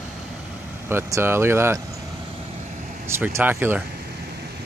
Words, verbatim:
But uh, look at that. Spectacular.